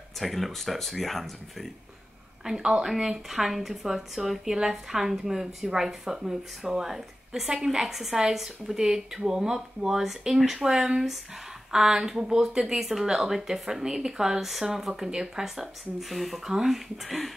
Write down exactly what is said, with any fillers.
taking little steps with your hands and feet. And alternate hand to foot, so if your left hand moves, your right foot moves forward. The second exercise we did to warm up was inchworms, and we both did these a little bit differently because some of us can do press ups and some of us can't.